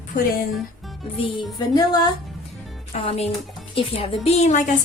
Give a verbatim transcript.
put in the vanilla. I mean, if you have the bean, like I said,